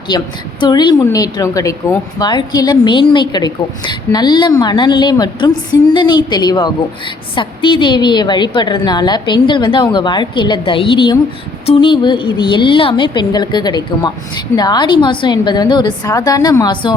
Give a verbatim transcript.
தொழில் முன்னேற்றம் கிடைக்கும், வாழ்க்கையில் மேன்மை கிடைக்கும், நல்ல மனநிலை மற்றும் சிந்தனை தெளிவாகும். சக்தி தேவியை வழிபடுறதுனால பெண்கள் வந்து அவங்க வாழ்க்கையில் தைரியம், துணிவு இது எல்லாமே பெண்களுக்கு கிடைக்குமா. இந்த ஆடி மாதம் என்பது வந்து ஒரு சாதாரண மாதம்